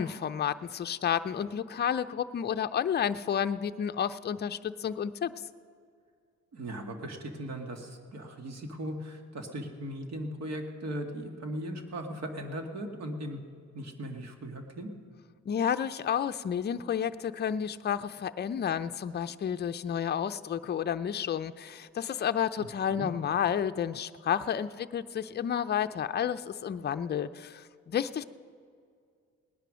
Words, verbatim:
Formaten zu starten und lokale Gruppen oder Online-Foren bieten oft Unterstützung und Tipps. Ja, aber besteht denn dann das, ja, Risiko, dass durch Medienprojekte die Familiensprache verändert wird und eben nicht mehr wie früher klingt? Ja, durchaus. Medienprojekte können die Sprache verändern, zum Beispiel durch neue Ausdrücke oder Mischungen. Das ist aber total Mhm. normal, denn Sprache entwickelt sich immer weiter. Alles ist im Wandel. Wichtig